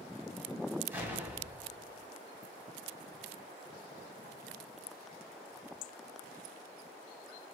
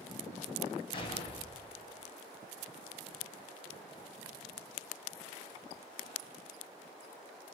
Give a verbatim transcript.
(no speech)